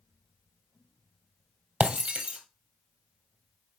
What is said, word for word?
(no speech)